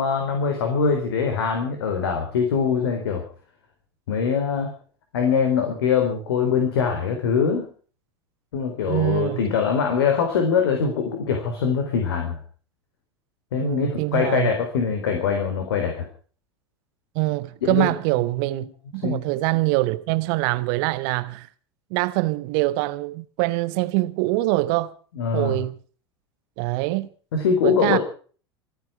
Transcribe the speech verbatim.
năm mươi sáu mươi gì đấy Hàn ở đảo Jeju này, kiểu mấy anh em nọ kia côi bươn trải các thứ, nhưng mà kiểu ừ. tình cảm lãng mạn với khóc sướt mướt, nói chung cũng, cũng kiểu khóc sướt mướt phim Hàn. Thế nên quay quay đẹp, các phim này cảnh quay nó, nó quay đẹp. Ừ. Cơ mà kiểu mình không có thời gian nhiều để xem cho lắm, với lại là đa phần đều toàn quen xem phim cũ rồi cơ. À. Hồi đấy. Phim cũ cả...